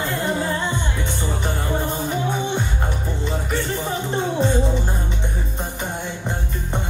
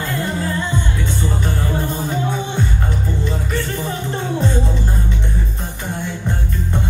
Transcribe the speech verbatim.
Mitä sulla tänään on? Älä puhu aina kyse vaan tuu. Haluan nähdä mitä hyppää tää heittäytyy.